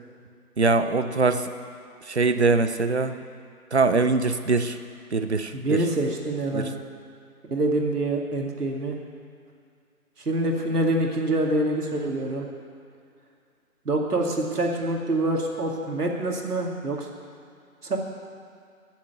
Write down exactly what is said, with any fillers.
Ya o tarz şeyde mesela tamam Avengers bir bir bir biri seçtin hemen. Eledim diye Endgame'i. Şimdi finalin ikinci adayını söylüyorum. Doctor Strange Multiverse of Madness mı yoksa